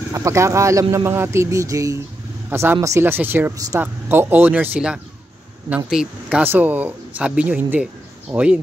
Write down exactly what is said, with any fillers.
Ang pagkakaalam ng mga T D J, kasama sila sa share of stock, co-owner sila ng tape. Kaso sabi nyo hindi. O yun.